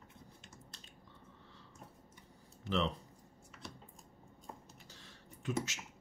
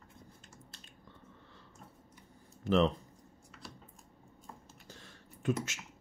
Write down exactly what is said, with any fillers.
No.